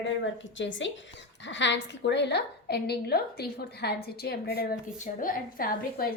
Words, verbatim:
Embroidery work ఇచ్చేసి హ్యాండ్స్కి కూడా ఇలా ఎండింగ్లో త్రీ ఫోర్త్ హ్యాండ్స్ ఇచ్చి ఎంబ్రాయిడరీ వర్క్ ఇచ్చాడు. And fabric wise